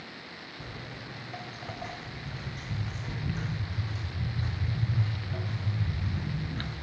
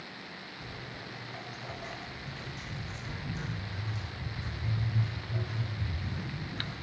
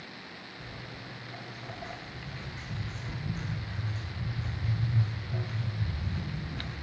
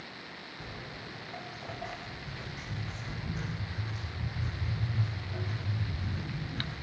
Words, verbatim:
(no speech)